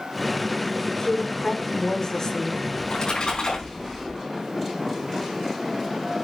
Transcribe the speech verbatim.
He crept noiselessly.